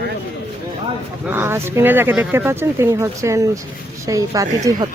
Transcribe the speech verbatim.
স্ক্রিনে যাকে দেখতে পাচ্ছেন তিনি হচ্ছেন সেই বাতিজি